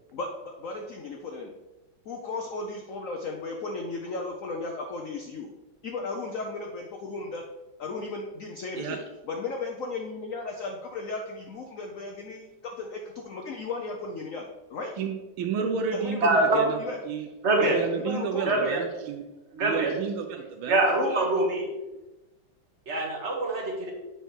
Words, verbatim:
But but the thing in the phone, who caused all these problems and we're putting you the other phone and according to you. Even Arun Jack Miller went for room that Arun even didn't say anything. Yeah. But Miller went for Yana and Gabriel Yakini moving and beginning Captain took McKinney, you want to put in right? Immerware yeah, room of Rumi. Yeah, I will have it.